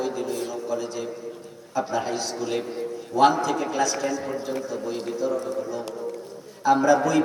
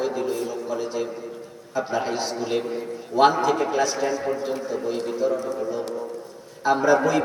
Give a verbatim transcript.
কলেজে আপনার হাই স্কুলে ওয়ান থেকে ক্লাস টেন পর্যন্ত বই বিতরণ হলো। আমরা বই